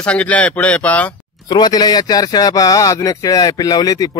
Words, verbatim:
सांगितले आहे पुढे पहा. सुरुवातीला या चार शेळ्या पहा, अजून एक शेळ्या आहे पिल्लावली ती